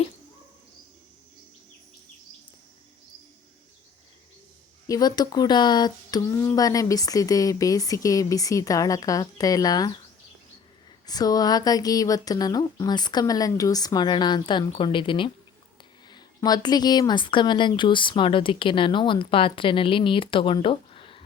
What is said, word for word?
ಇವತ್ತು ಕೂಡ ತುಂಬಾ ಬಿಸಿಲಿದೆ, ಬೇಸಿಗೆ ಬಿಸಿ ತಾಳಕ್ಕಾಗ್ತಾಯಿಲ್ಲ. ಸೊ ಹಾಗಾಗಿ ಇವತ್ತು ನಾನು ಮಸ್ಕಮೆಲನ್ ಜ್ಯೂಸ್ ಮಾಡೋಣ ಅಂತ ಅಂದ್ಕೊಂಡಿದ್ದೀನಿ. ಮೊದಲಿಗೆ ಮಸ್ಕಮೆಲನ್ ಜ್ಯೂಸ್ ಮಾಡೋದಕ್ಕೆ ನಾನು ಒಂದು ಪಾತ್ರೆಯಲ್ಲಿ ನೀರು ತಗೊಂಡು